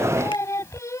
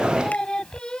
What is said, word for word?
Therapy.